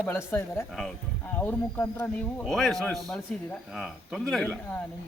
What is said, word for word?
ಬೆಳೆಸ್ತಾ ಇದ್ದಾರೆ. ಅವ್ರ ಮುಖಾಂತರ ನೀವು ಬಳಸಿದ್ದೀರಾ? ತೊಂದರೆ ಇಲ್ಲ.